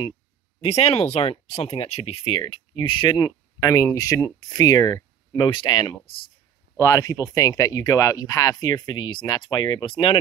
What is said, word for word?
these animals aren't something that should be feared. You shouldn't, I mean, you shouldn't fear most animals. A lot of people think that you go out, you have fear for these, and that's why you're able to, no, no,